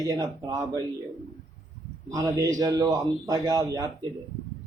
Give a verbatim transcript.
ప్రాబల్యం మన దేశంలో అంతగా వ్యాప్తి లేదు.